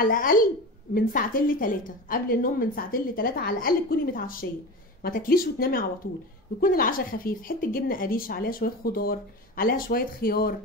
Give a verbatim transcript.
على الاقل من ساعتين لثلاثه، قبل النوم من ساعتين لثلاثه على الاقل تكوني متعشيه، ما تاكليش وتنامي على طول، يكون العشاء خفيف، حته جبنه قريش عليها شويه خضار، عليها شويه خيار،